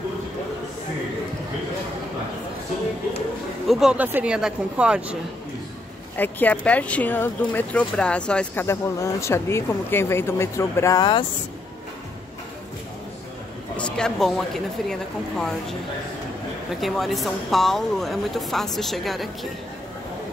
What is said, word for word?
O bom da feirinha da Concórdia é que é pertinho do Metrobras. Ó, a escada rolante ali, como quem vem do Metrobras. Isso que é bom aqui na feirinha da Concórdia. Para quem mora em São Paulo, é muito fácil chegar aqui.